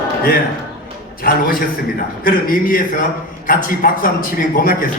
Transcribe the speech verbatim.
예, 잘 오셨습니다. 그런 의미에서 같이 박수 한번 치면 고맙겠습니다.